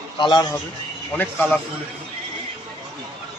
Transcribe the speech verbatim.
Colour হবে, অনেক colourful.